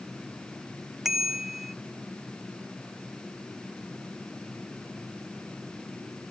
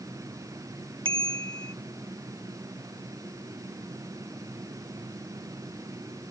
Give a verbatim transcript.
(no speech)